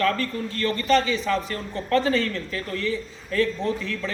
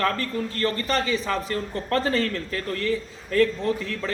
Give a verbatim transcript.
मुताबिक उनकी योग्यता के हिसाब से उनको पद नहीं मिलते, तो ये एक बहुत ही बड़े